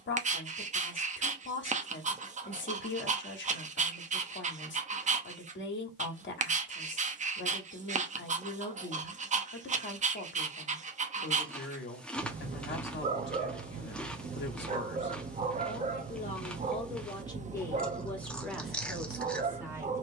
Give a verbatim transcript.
Proctor has two positive and severe judgment on the performance or the playing of the actors, whether to make a eulogy or to cry for them. It was Muriel, and perhaps not altogether human, but it was hers. All night long, all the watching day, it was Brass close to his side.